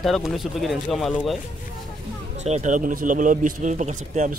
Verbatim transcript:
अठारह उन्नीस रुपये की रेंज का माल होगा। सर अठारह उन्नीस लगभग बीस रुपये भी पकड़ सकते हैं आप।